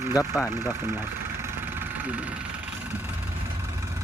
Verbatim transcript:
गप्पा हामी गफौँला।